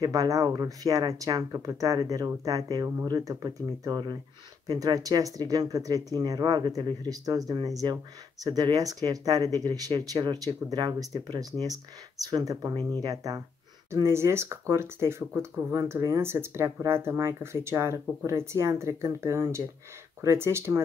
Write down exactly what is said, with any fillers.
pe balaurul, fiara cea încăpătoare de răutate, ai omorât-o, pătimitorule. Pentru aceea strigăm către tine, roagă-te lui Hristos Dumnezeu să dăruiască iertare de greșeli celor ce cu dragoste prăznuiesc sfântă pomenirea ta. Dumnezeiesc cort te-ai făcut cuvântului, însă-ți prea curată Maică Fecioară, cu curăția întrecând pe îngeri. Curățește-mă,